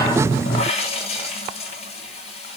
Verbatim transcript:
(no speech)